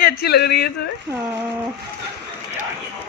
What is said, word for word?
अच्छी लग रही है तुम्हें? हाँ।